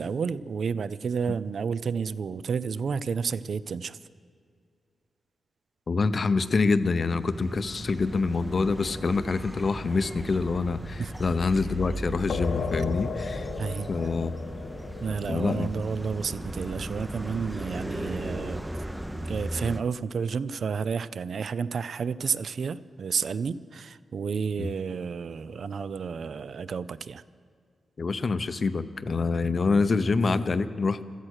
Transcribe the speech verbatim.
الأول، وبعد كده من أول تاني أسبوع وتالت أسبوع هتلاقي نفسك ابتديت تنشف. والله انت حمستني جدا، يعني انا كنت مكسل جدا من الموضوع ده، بس كلامك عارف انت اللي هو حمسني كده، اللي هو انا لا انا هنزل دلوقتي اروح الجيم، فاهمني؟ أهي. ف... لا لا، هو فلا الموضوع والله بسيط، متقلقش. وأنا كمان يعني آه، ك- فاهم أوي في موضوع الجيم، فهريحك يعني. أي حاجة أنت حابب تسأل فيها اسألني، وأنا هقدر أجاوبك يعني. يا باشا انا مش هسيبك، انا يعني وانا نازل الجيم اعدي عليك نروح